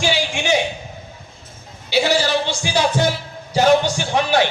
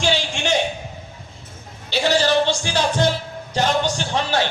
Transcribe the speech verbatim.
এই দিনে এখানে যারা উপস্থিত আছেন, যারা উপস্থিত হন নাই,